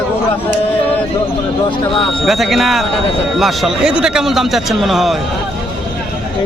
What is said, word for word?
বেচা কিনা মাশাআল্লাহ। এই দুটো কেমন দাম চাচ্ছেন মনে হয়?